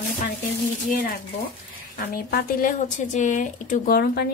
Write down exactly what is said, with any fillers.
আমি পানিতে ভিজিয়ে রাখবো। আমি পাতিলে হচ্ছে যে একটু গরম পানি